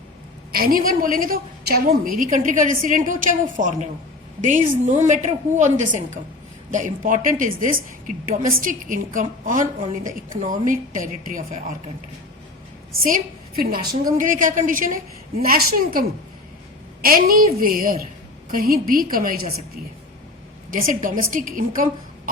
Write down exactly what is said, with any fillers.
Anyone बोलेंगे तो, चाहे वो मेरी कंट्री का रेसिडेंट हो चाहे वो फॉरेनर हो, there is no matter who on this income, the important is this कि domestic income on only the economic territory of our country. Same फिर नेशनल इनकम के लिए क्या कंडीशन है, नेशनल इनकम एनीवेयर कहीं भी कमाई जा सकती है, जैसे डोमेस्टिक इनकम